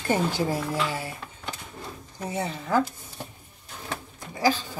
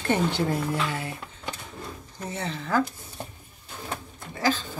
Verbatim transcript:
Kindje ben jij. Ja. Echt